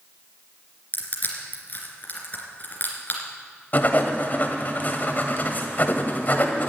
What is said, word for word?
(no speech)